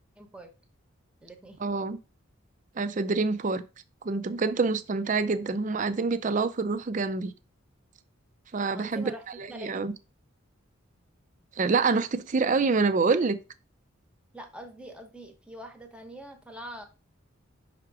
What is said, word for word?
دريم بارك الاثنين. اه، في دريم بارك كنت بجد مستمتعة جدا، هما قاعدين بيطلعوا في الروح جنبي، اه انتي فبحب ما رحتيش الملاهي ملاهي؟ اوي. لا انا رحت كتير قوي، ما انا بقولك. لا قصدي قصدي في واحدة تانية طالعة